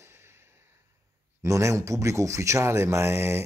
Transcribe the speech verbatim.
Non è un pubblico ufficiale, ma è